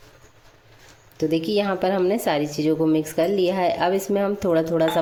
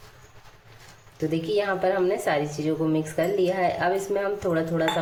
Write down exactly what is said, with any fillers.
तो देखिए यहाँ पर हमने सारी चीज़ों को मिक्स कर लिया है। अब इसमें हम थोड़ा थोड़ा सा